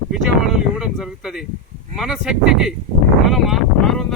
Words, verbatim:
విజయవాడలో ఇవ్వడం జరుగుతుంది. మన శక్తికి మనం ఆరు వందల